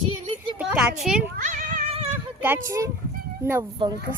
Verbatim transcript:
Така че, така че навънка